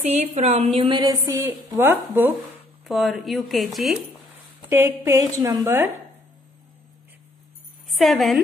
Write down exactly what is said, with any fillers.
See from numeracy workbook for U K G, take page number seven.